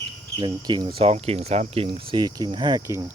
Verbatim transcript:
หนึ่งกิ่งสองกิ่งสามกิ่งสี่กิ่งห้ากิ่ง